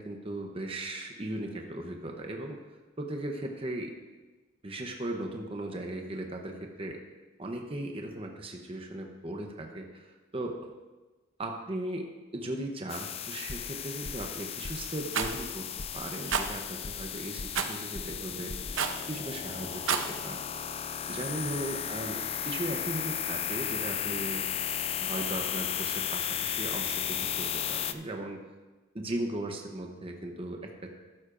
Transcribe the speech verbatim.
কিন্তু বেশ ইউনিক একটা অভিজ্ঞতা এবং প্রত্যেকের ক্ষেত্রেই বিশেষ করে নতুন কোনো জায়গায় গেলে তাদের ক্ষেত্রে অনেকেই এরকম একটা সিচুয়েশনে পড়ে থাকে। তো আপনি যদি চান সেক্ষেত্রে কিন্তু আপনি কিছু স্টেপ গ্রহণ করতে পারেন যেটা আপনাকে হয়তো এই সিচুয়েশন থেকে বের হতে কিছুটা সাহায্য করতে পারে। যেমন ধরুন আ কিছু অ্যাক্টিভিটি থাকে যেটা আপনি হয়তো আপনার কোর্সের পাশাপাশি অংশগ্রহণ করতে পারেন। যেমন জিম গোয়ার্স এর মধ্যে কিন্তু একটা